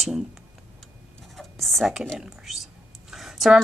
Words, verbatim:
sixteenth second inverse. So remember,